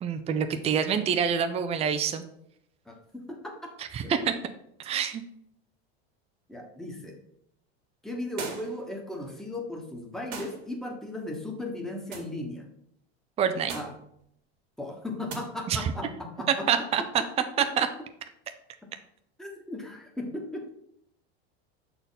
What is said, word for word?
Mm, Pues lo que te digas mentira, yo tampoco me la he visto. Ah, bueno, ya, dice, ¿qué videojuego es conocido por sus bailes y partidas de supervivencia en línea? Fortnite. A. Po-